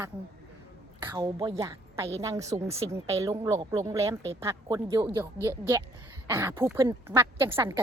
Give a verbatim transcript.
เขาบ่อยากไปนั่งสูงสิงไปลงหลอกลงแรมไปพักคนเยอะเยอะเยอะแยะอ่าผู้เพิ่นมักจังสั่น